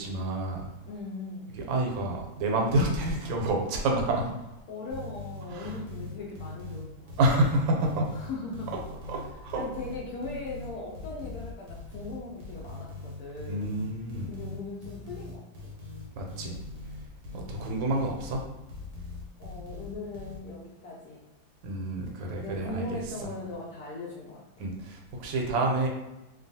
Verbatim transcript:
있지만 음. 이게 아이가 내 맘대로 되는 경우가 없잖아. 어려워. 어려운 되게 많이 들어. 되게 교회에서 어떤 일을 할까 나 궁금한 게 되게 많았거든. 음. 근데 오늘 좀 틀린 것 같아. 맞지? 너 더 궁금한 건 없어? 어 오늘은 여기까지. 음 그래 그래 알겠어. 너가 다 알려준 것 같아. 음 혹시 다음에